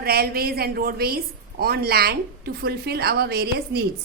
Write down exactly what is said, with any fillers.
railways and roadways on land to fulfill our various needs.